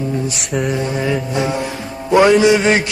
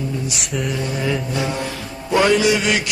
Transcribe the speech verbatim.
sen boynu bükük